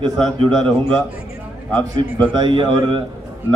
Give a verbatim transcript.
के साथ जुड़ा रहूंगा। आप सिर्फ बताइए और